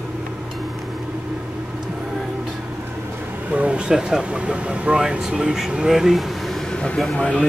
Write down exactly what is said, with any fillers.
And we're all set up. I've got my brine solution ready. I've got my